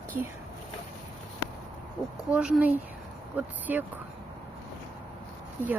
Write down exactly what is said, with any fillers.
У кожний отсек.